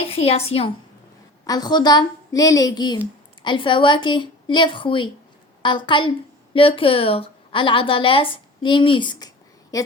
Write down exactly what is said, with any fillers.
Création. Al-khudar, les légumes. Al-fawakih, les fruits. Al-qalb, le cœur. Al-adalas, les muscles.